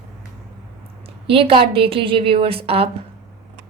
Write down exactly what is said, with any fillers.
ये कार्ड देख लीजिए व्यूअर्स आप।